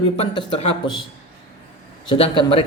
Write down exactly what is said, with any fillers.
lebih pantas terhapus, sedangkan mereka